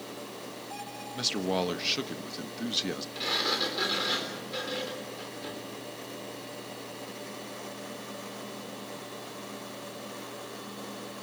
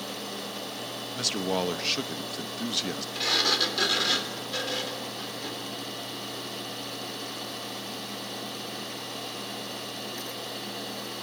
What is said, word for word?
Mister Waller shook it with enthusiasm.